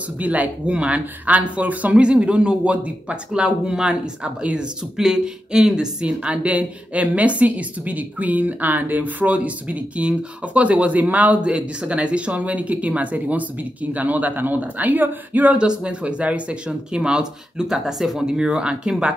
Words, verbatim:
to be like woman, and for some reason we don't know what the particular woman is is to play in the scene. And then uh, Mercy is to be the queen, and then Fraud is to be the king. Of course, there was a mild uh, disorganization when Ike came and said he wants to be the king and all that and all that. And Uriel just went for his diary section, came out, looked at herself on the mirror, and came back